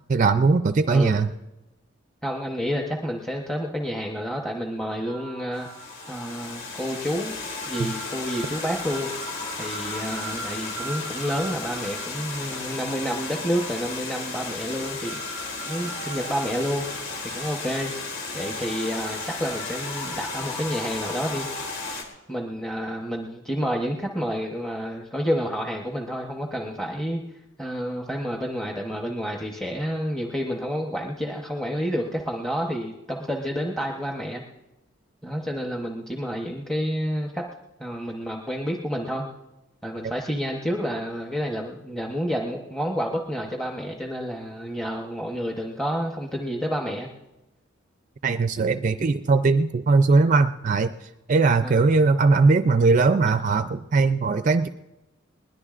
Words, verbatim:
hay là anh muốn tổ chức ở Ừ, nhà? không, anh nghĩ là chắc mình sẽ tới một cái nhà hàng nào đó, tại mình mời luôn ờ, ờ, cô chú dì cô dì chú bác luôn, thì ờ, tại vì cũng cũng lớn, là ba mẹ cũng năm mươi năm đất nước rồi, năm mươi năm ba mẹ luôn, thì ừ, sinh nhật ba mẹ luôn thì cũng ok. Vậy thì ờ, chắc là mình sẽ đặt ở một cái nhà hàng nào đó đi. Mình ờ, mình chỉ mời những khách mời mà nói chung là họ hàng của mình thôi, không có cần phải ờ, phải mời bên ngoài, tại mời bên ngoài thì sẽ nhiều khi mình không có quản chế, không quản lý được cái phần đó, thì thông tin sẽ đến tay ba mẹ đó, cho nên là mình chỉ mời những cái khách ờ, mình mà quen biết của mình thôi. Rồi mình phải xi nhan trước là cái này là, là muốn dành một món quà bất ngờ cho ba mẹ, cho nên là nhờ mọi người đừng có thông tin gì tới ba mẹ. Cái này thực sự em nghĩ cái việc thông tin cũng hơi xuôi lắm anh. Tại ấy là kiểu À, như anh anh biết mà, người lớn mà họ cũng hay ngồi tán